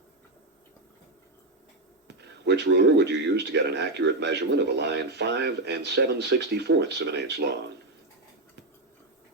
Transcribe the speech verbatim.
Which ruler would you use to get an accurate measurement of a line five and seven sixty-fourths of an inch long?